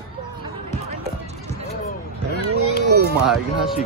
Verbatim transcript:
Oh my gosh, you